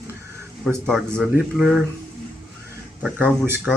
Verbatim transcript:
Ось так заліплюю. Така вузька